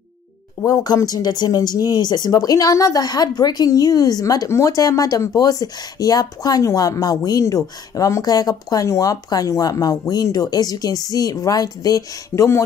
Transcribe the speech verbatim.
Welcome to entertainment news. Zimbabwe. In another heartbreaking news, mota ya Madam Boss yapwanywa mawindo. Mamuka yakapwanywa pwanywa mawindo. As you can see right there, ndo